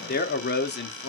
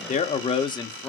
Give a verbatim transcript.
There arose in